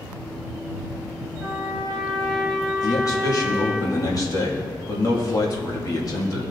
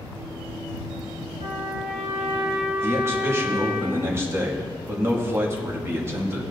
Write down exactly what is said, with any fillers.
The exhibition opened the next day, but no flights were to be attempted.